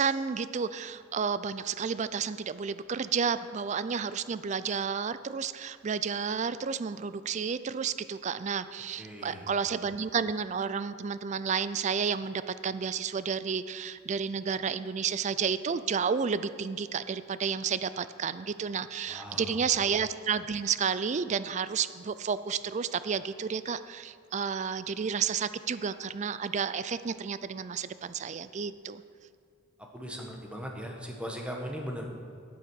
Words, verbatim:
gitu, eee, banyak sekali batasan tidak boleh bekerja, bawaannya harusnya belajar terus belajar terus, memproduksi terus gitu, Kak. Nah, eee, Oke. kalau saya bandingkan dengan orang teman-teman lain saya yang mendapatkan beasiswa dari dari negara Indonesia saja itu jauh lebih tinggi, Kak, daripada yang saya dapatkan gitu. Nah, jadinya Wow. saya struggling sekali dan harus be fokus terus, tapi ya gitu deh, Kak, eee, jadi rasa sakit juga karena ada efeknya ternyata dengan masa depan saya, gitu. Aku bisa ngerti banget ya, situasi kamu ini bener